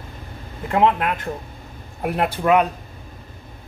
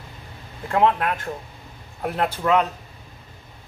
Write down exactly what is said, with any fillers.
They come out natural, al natural.